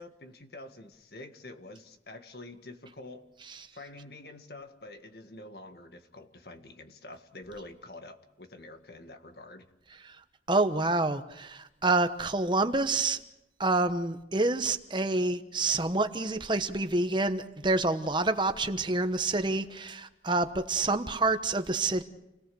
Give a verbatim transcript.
up in two thousand six, it was actually difficult finding vegan stuff, but it is no longer difficult to find vegan stuff. They've really caught up with America in that regard. Oh, wow. Uh, Columbus um, is a somewhat easy place to be vegan. There's a lot of options here in the city, uh, but some parts of the city